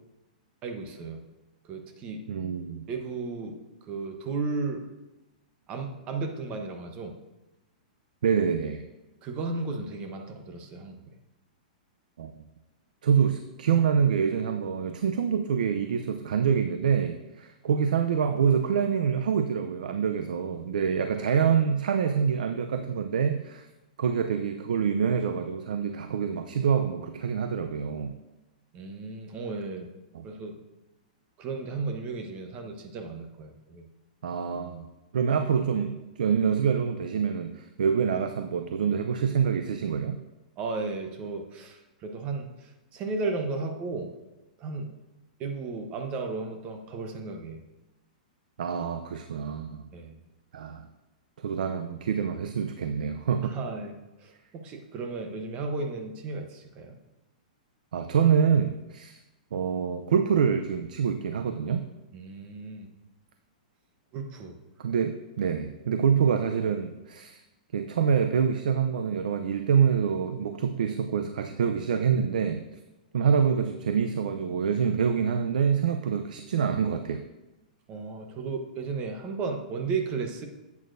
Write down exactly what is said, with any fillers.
알고 있어요. 그 특히 음, 외부 그 돌 암벽등반이라고 하죠. 네네네. 그거 하는 곳은 되게 많다고 들었어요, 한국에. 어, 저도 기억나는 게 예전에 한번 충청도 쪽에 일이 있어서 간 적이 있는데 거기 사람들이 막 모여서 클라이밍을 하고 있더라고요, 암벽에서. 근데 약간 자연 산에 생긴 암벽 같은 건데 거기가 되게 그걸로 유명해져가지고 사람들이 다 거기서 막 시도하고 뭐 그렇게 하긴 하더라고요. 음, 어, 예. 그래서 그런데 한번 유명해지면 사람들 진짜 많을 거예요. 그게. 아, 그러면 앞으로 좀, 좀 연습이 어느 정도 되시면은 외부에 나가서 한번 도전도 해보실 생각이 있으신 거예요? 아, 예. 저 그래도 한 세네 달 정도 하고 한 외부 암장으로 한번 또 가볼 생각이에요. 아, 그러시구나. 예. 아, 저도 다음 기회 되면 했으면 좋겠네요. 아, 예. 혹시 그러면 요즘에 하고 있는 취미가 있으실까요? 아, 저는, 어, 골프를 지금 치고 있긴 하거든요. 음, 골프. 근데, 네. 근데 골프가 사실은 이렇게 처음에 배우기 시작한 거는 여러 가지 일 때문에도 목적도 있었고 해서 같이 배우기 시작했는데 좀 하다 보니까 좀 재미있어가지고 열심히 배우긴 하는데 생각보다 그렇게 쉽지는 않은 것 같아요. 어, 저도 예전에 한 번 원데이 클래스?